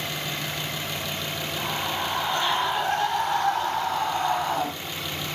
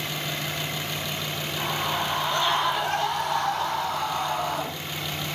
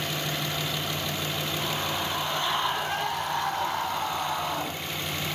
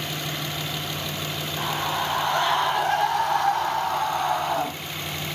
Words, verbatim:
(no speech)